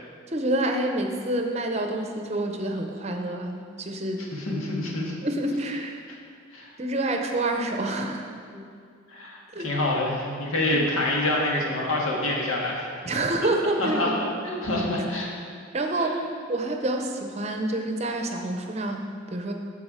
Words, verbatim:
就觉得，哎，每次卖掉东西之后觉得很快乐，就是热爱出二手。挺好的，你可以谈一家那个什么二手店下来。对。然后我还比较喜欢就是在小红书上，比如说